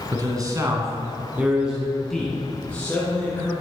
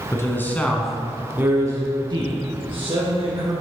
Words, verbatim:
Go to the south, there is B. Suddenly occurred